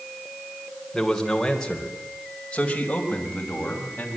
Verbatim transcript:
There was no answer, so she opened the door and